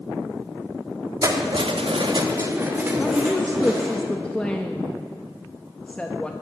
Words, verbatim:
"How useless is the plane," said one